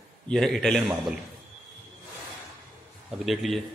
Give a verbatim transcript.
यह है Italian marble. अभी देख लीजिए